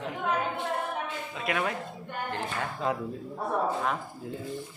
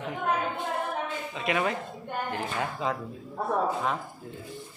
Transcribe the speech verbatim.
Oke na, Bay? Jadi, ha? Dili. Ha? Dili.